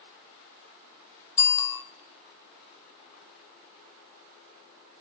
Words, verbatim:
(no speech)